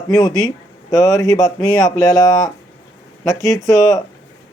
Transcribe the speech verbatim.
बातमी होती, तर ही बातमी आपल्याला नक्कीच